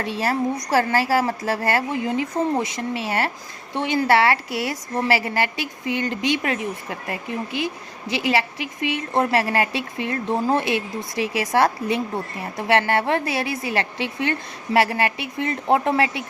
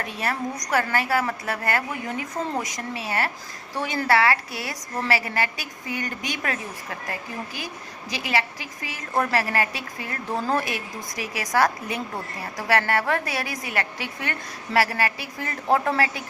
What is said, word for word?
रही है, मूव करने का मतलब है वो यूनिफॉर्म मोशन में है, तो इन दैट केस वो मैग्नेटिक फील्ड भी प्रोड्यूस करता है, क्योंकि ये इलेक्ट्रिक फील्ड और मैग्नेटिक फील्ड दोनों एक दूसरे के साथ लिंक्ड होते हैं। तो whenever there is electric field, magnetic field automatically